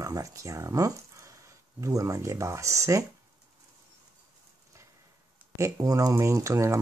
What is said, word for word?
marchiamo due maglie basse e un aumento nella